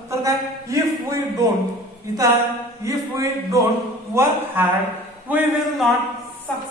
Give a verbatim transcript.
तर काय if we don't इथं if we don't work hard we will not